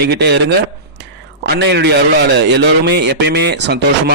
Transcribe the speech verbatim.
கிட்டே இருங்க. அன்னையினுடைய அருளால எல்லோருமே எப்பயுமே சந்தோஷமா